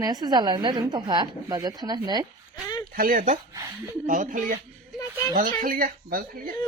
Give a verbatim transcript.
Nasi jalan na dong toh ha, bazar tanah nih. Thaliya toh, bawa thaliya, bazar thaliya, bazar thaliya.